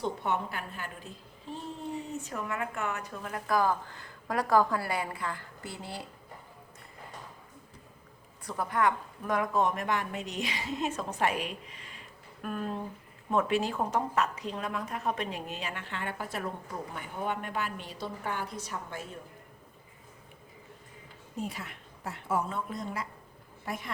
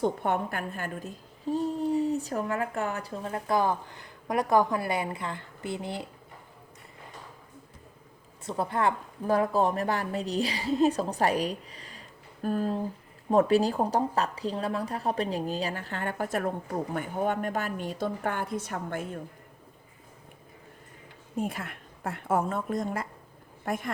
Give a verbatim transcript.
สุกพร้อมกันค่ะดูดินี่โชว์มะละกอโชว์มะละกอมะละกอฮอลแลนด์ค่ะปีนี้สุขภาพมะละกอแม่บ้านไม่ดี สงสัยหมดปีนี้คงต้องตัดทิ้งแล้วมั้งถ้าเขาเป็นอย่างนี้นะคะแล้วก็จะลงปลูกใหม่เพราะว่าแม่บ้านมีต้นกล้าที่ชำไว้อยู่นี่ค่ะไปออกนอกเรื่องละไปค่ะ